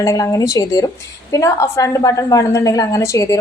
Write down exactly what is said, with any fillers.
ഉണ്ടെങ്കിൽ അങ്ങനെ ചെയ്തു തരും. പിന്നെ ഫ്രണ്ട് ബട്ടൺ വേണമെന്നുണ്ടെങ്കിൽ അങ്ങനെ ചെയ്തു തരും.